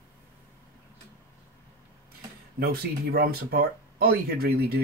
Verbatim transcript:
No C D ROM support. All you could really do